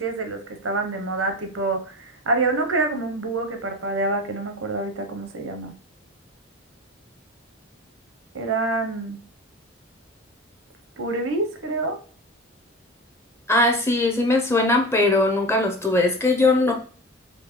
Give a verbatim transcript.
de los que estaban de moda, tipo, había uno que era como un búho que parpadeaba, que no me acuerdo ahorita cómo se llama. Eran Furbies, creo. Ah, sí, sí me suenan, pero nunca los tuve. Es que yo no